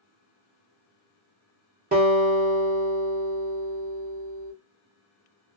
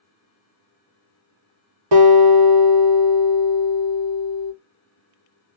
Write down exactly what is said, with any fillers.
(no speech)